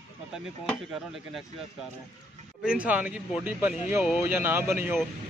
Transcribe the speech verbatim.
पता नहीं कौन सी कर रहा हूँ, लेकिन एक्सरसाइज कर रहा हूँ। इंसान की बॉडी बनी हो या ना बनी हो,